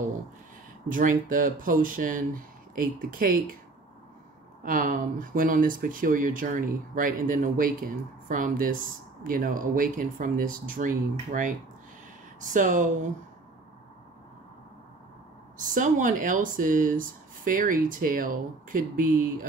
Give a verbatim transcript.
drank the potion, ate the cake, um, went on this peculiar journey, right? And then awakened from this, you know, awakened from this dream, right? So someone else's fairy tale could be